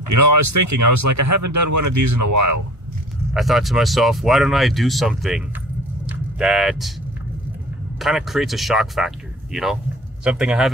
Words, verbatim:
You know, I was thinking, I was like, I haven't done one of these in a while. I thought to myself, why don't I do something that kind of creates a shock factor, you know? Something I haven't